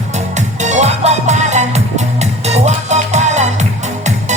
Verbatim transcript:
(no speech)